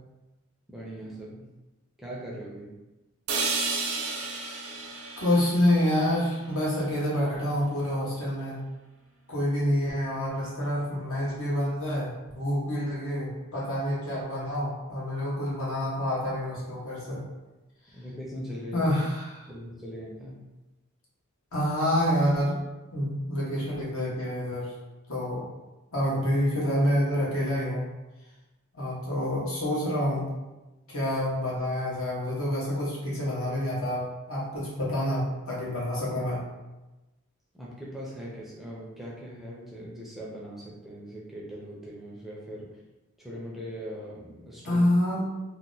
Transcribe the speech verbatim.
बढ़िया सब। क्या कर रहे हो अभी? कुछ नहीं यार, बस अकेले बैठा हूँ पूरे हॉस्टल में। कोई भी नहीं है और इस तरफ मैच भी बन रहा है। भूख भी लगी है, पता नहीं क्या बनाऊँ। और मेरे को कुछ बनाना तो आता भी नहीं उसके ऊपर से। वेकेशन चल रही है क्या? आह, कहीं से चले गए क्या? हाँ यार, वेकेशन दिख रहा है कि इधर। तो अभी फिलहाल मैं इधर अकेला ही हूँ। हाँ, तो सोच रहा हूँ क्या बनाया जाए। मुझे तो वैसे कुछ ठीक से बनाना भी नहीं आता। आप कुछ बताओ ना, ताकि बना सकूँ मैं। आपके पास है कैसे, क्या क्या है ज- जिससे आप बना सकते हैं? जैसे केटल होते हैं या फिर छोटे मोटे स्टोव।